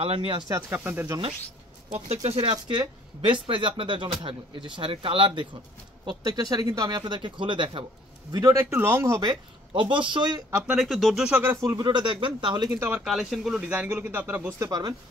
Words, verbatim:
Colour নিয়ে আসছে আজকে আপনাদের জন্য। প্রত্যেকটা শাড়ি আজকে বেস্ট প্রাইসে আপনাদের জন্য থাকবে। এই যে শাড়ির কালার দেখুন, প্রত্যেকটা শাড়ি কিন্তু আমি আপনাদেরকে খুলে দেখাবো। ভিডিওটা একটু লং হবে, অবশ্যই আপনারা একটু ধৈর্য সহকারে ফুল ভিডিওটা দেখবেন, তাহলে কিন্তু আমার কালেকশনগুলো ডিজাইনগুলো কিন্তু আপনারা বুঝতে পারবেন।